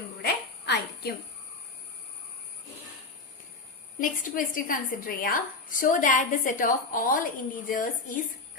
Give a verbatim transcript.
കൂടെ ആയിരിക്കും. Next question consider ചെയ്യാം. Show that the set of all integers is